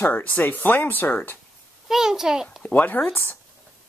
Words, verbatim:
Hurt. Say flames hurt. Flames hurt. What hurts?